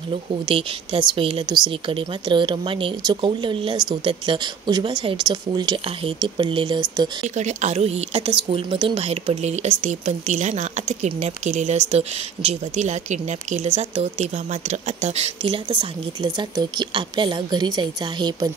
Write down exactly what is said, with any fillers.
चांगलं होऊ दे। त्याच वेळेला दुसरीकडे मात्र रमाने जो कौल लावलेला असतो त्यातलं उजव्या साईडचं फूल जे आहे ते पडलेलं असतं। इकडे आरोही आता स्कूलमधून बाहेर पडलेली असते, पण तिला ना आता किडनॅप केलेलं असतं। जेव्हा तिला किडनॅप केलं जातं तेव्हा मात्र आता तिला आता सांगितलं जातं की आपल्याला घरी जायचं आहे, पण